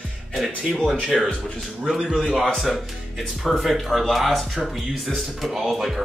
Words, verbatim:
and a table and chairs, which is really, really awesome. It's perfect. Our last trip, we used this to put all of like our